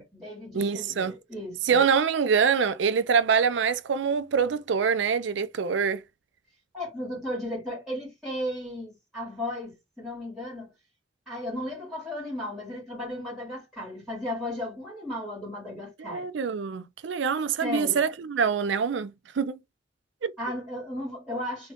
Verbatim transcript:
Isso. Isso. Se eu não me engano, ele trabalha mais como produtor, né? Diretor. É, produtor, diretor. Ele fez a voz, se não me engano. Ah, eu não lembro qual foi o animal, mas ele trabalhou em Madagascar. Ele fazia a voz de algum animal lá do Madagascar. Sério? Que legal, não sabia. Sério. Será que não é o Nelman? Ah, eu, eu, não, eu acho